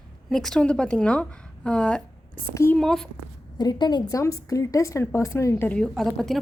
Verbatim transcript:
next வந்து பார்த்திங்கன்னா scheme of written exam, skill test and personal interview அதை பற்றின